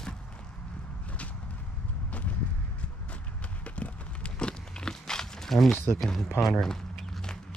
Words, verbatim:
I'm just looking and pondering